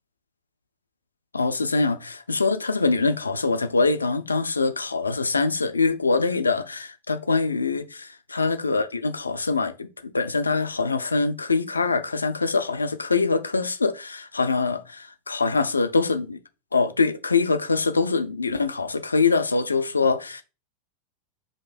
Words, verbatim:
哦，是这样。你说他这个理论考试，我在国内当当时考了是三次，因为国内的它关于它那个理论考试嘛，本身它好像分科一、科二、科三、科四，好像是科一和科四，好像好像是都是哦，对，科一和科四都是理论考试。科一的时候就说